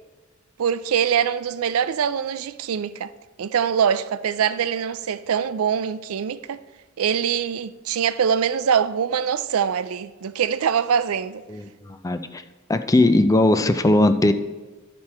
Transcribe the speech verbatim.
porque ele era um dos melhores alunos de química. Então, lógico, apesar dele não ser tão bom em química, ele tinha pelo menos alguma noção ali do que ele estava fazendo. Verdade. Aqui, igual você falou antes.